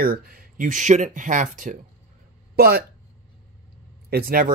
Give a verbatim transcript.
You shouldn't have to. But it's never